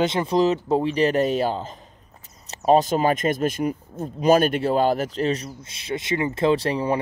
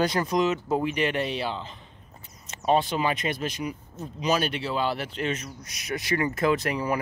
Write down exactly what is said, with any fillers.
transmission fluid, but we did a uh, also my transmission wanted to go out. That's it was sh shooting code saying it wanted